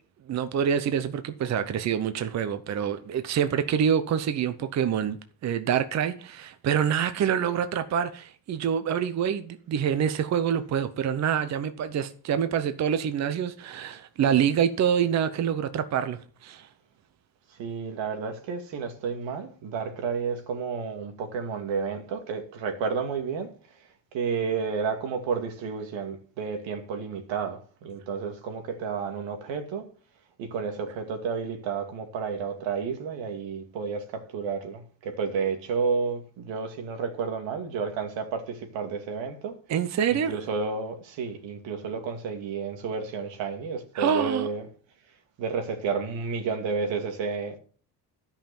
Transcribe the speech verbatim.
No podría decir eso porque pues ha crecido mucho el juego, pero eh, siempre he querido conseguir un Pokémon eh, Darkrai, pero nada que lo logro atrapar. Y yo averigüé y di- dije, en este juego lo puedo, pero nada, ya me, pa- ya, ya me pasé todos los gimnasios, la liga y todo y nada que logro atraparlo. Sí, la verdad es que si no estoy mal, Darkrai es como un Pokémon de evento que recuerdo muy bien que era como por distribución de tiempo limitado. Y entonces como que te daban un objeto y con ese objeto te habilitaba como para ir a otra isla y ahí podías capturarlo. Que pues de hecho yo si no recuerdo mal, yo alcancé a participar de ese evento. ¿En serio? Incluso, sí, incluso lo conseguí en su versión Shiny después ¡Ah! de, de resetear un millón de veces ese,